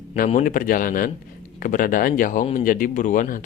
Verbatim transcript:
Namun di perjalanan, keberadaan Jahong menjadi buruan hantu